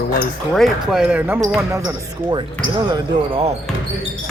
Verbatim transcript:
was great play there. Number one knows how to score it. He knows how to do it all.